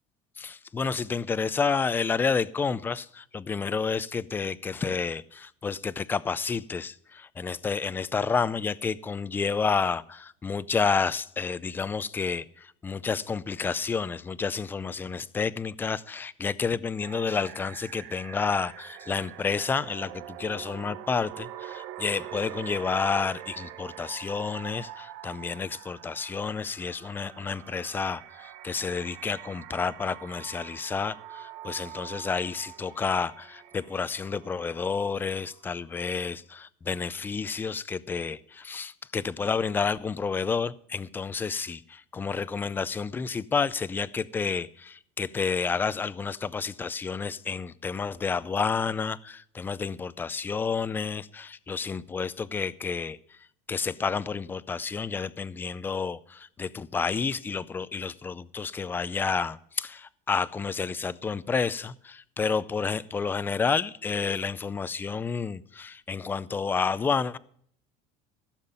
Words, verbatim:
Bueno, si te interesa el área de compras, lo primero es que te, que te, pues que te capacites en este, en esta rama, ya que conlleva muchas, eh, digamos que muchas complicaciones, muchas informaciones técnicas, ya que dependiendo del alcance que tenga la empresa en la que tú quieras formar parte, eh, puede conllevar importaciones, también exportaciones, si es una, una empresa que se dedique a comprar para comercializar, pues entonces ahí sí toca depuración de proveedores, tal vez beneficios que te, que te pueda brindar algún proveedor. Entonces sí, como recomendación principal sería que te, que te hagas algunas capacitaciones en temas de aduana, temas de importaciones, los impuestos que, que, que se pagan por importación, ya dependiendo de tu país y, lo pro- y los productos que vaya a comercializar tu empresa. Pero por, ge- por lo general, eh, la información en cuanto a aduana